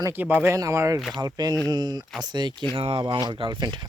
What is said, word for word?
অনেকে ভাবেন আমার গার্লফ্রেন্ড আছে কিনা বা আমার গার্লফ্রেন্ড